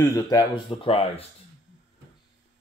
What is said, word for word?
knew that that was the Christ.